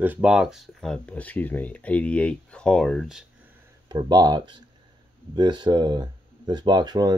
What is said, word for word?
This box, uh, excuse me, eighty-eight cards per box. This uh, this box runs